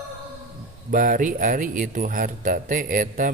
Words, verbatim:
bari ari itu harta teh eta